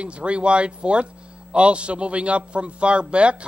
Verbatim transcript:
Three wide fourth. Also moving up from far back.